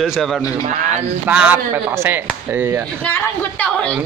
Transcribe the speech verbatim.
Mantap, petose. Iya. Ngarang gue tahu.